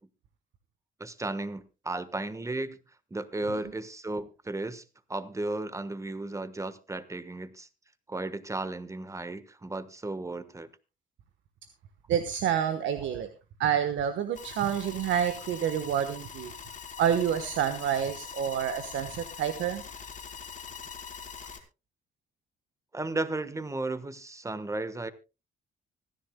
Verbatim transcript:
A stunning alpine lake. The air is so crisp up there, and the views are just breathtaking. It's quite a challenging hike, but so worth it. That sounds idyllic. I love a good challenging hike with a rewarding view. Are you a sunrise or a sunset hiker? I'm definitely more of a sunrise hike.